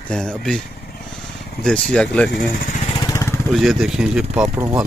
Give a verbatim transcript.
अभी देसी आग लगे हैं। और ये देखें ये पापड़ों वाला